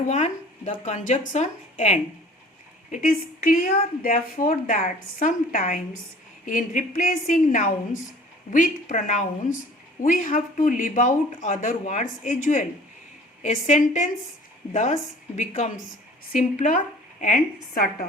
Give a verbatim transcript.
one, the conjunction and. It is clear therefore that sometimes in replacing nouns with pronouns we have to leave out other words as well. A sentence thus becomes simpler and shorter.